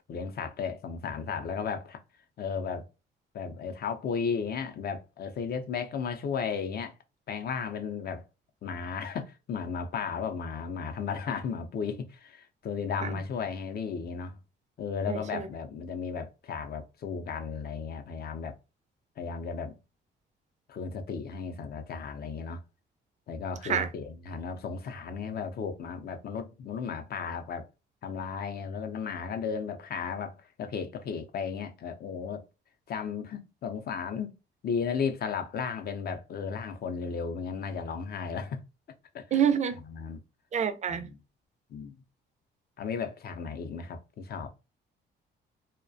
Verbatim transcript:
เลี้ยงสัตว์ด้วยสงสารสัตว์แล้วก็แบบเออแบบแบบเออเท้าปุยอย่างเงี้ยแบบเออซีเรียสแบ็กก็มาช่วยอย่างเงี้ยแปลงร่างเป็นแบบหมาหมาหมาป่าแบบหมาหมาธรรมดาหมาปุยตัวสีดำมาช่วยแฮร์รี่อย่างเงี้ยเนาะเออแล้วก็แบบใช่ไหมแบบมันจะมีแบบฉากแบบสู้กันอะไรเงี้ยพยายามแบบพยายามจะแบบคืนสติให้ศาสตราจารย์อะไรเงี้ยเนาะแต่ก็คืนสติค่ะหันแบบสงสารไงแบบถูกหมาแบบมนุษย์มนุษย์หมาป่าแบบทำร้ายไงแล้วก็หมาก็เดินแบบขาแบบกระเพกกระเพกไปเงี้ยแบบโอ้จำสงสารดีนะรีบสลับร่างเป็นแบบเออร่างคนเร็วๆไม่งั้นน่าจะร้องไห้แล้วประมาณนั้นใช่ค่ะ อืมอืมเอามีแบบฉากไหนอีกไหมครับที่ชอบ